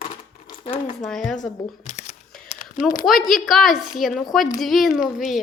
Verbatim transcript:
Я не знаю, я забув. Ну, хоч якась є, ну хоч дві нові.